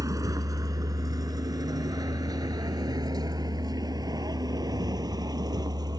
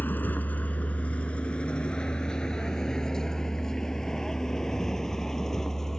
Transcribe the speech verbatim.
(no speech)